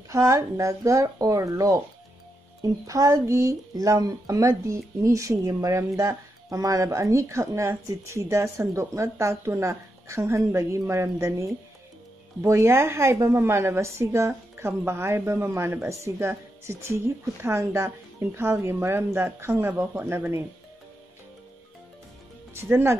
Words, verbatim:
इम्फाल नगर और लो इम्फाल की लम अमदी मीसिंगी मरमदा ममानब अनी खकना चिठीदा संदोकना ताक्तुना खंगहनबगी मरमदनी बोयार हाइबा ममानब असिगा खंबा हाइबा ममानब असिगा चिठीगी खुथांगदा इम्फाल की मरमदा खंगनबा होटनबनी सिदा